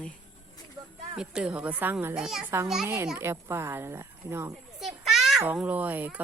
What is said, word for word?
มิเตอร์เขาก็สั่งอะไรสั่งแน่นแอปป่าแล้วล่ะพี่น้องสองร้อย